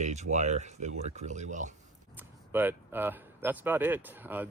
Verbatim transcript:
gauge wire. They work really well. But uh, that's about it. Uh,